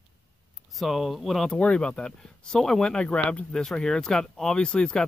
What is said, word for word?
So we don't have to worry about that. So I went and I grabbed this right here. It's got, obviously it's got